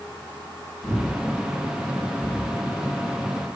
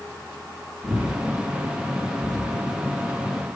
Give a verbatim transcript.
(no speech)